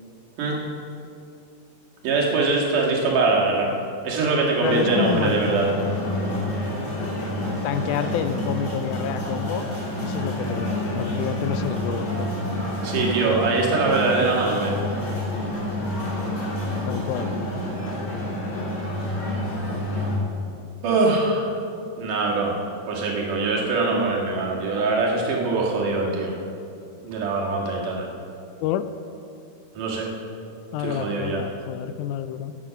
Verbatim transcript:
Mm. Ya después de eso estás listo para la guerra. Eso es lo que te convierte en hombre de verdad. Tanquearte en un momento de guerra a combo, eso es lo que te digo. Olvídate los enemigos. Sí, tío, ahí está la verdadera madre. Uh, nah, bro, pues épico. Yo espero no ponerme mal, tío. La verdad es que estoy un poco jodido, tío. De la garganta y tal. ¿Por? No sé. Estoy ah, jodido ya. Joder, qué mal, bro.